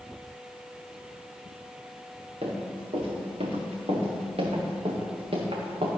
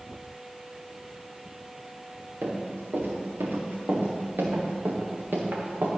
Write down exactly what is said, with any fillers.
(no speech)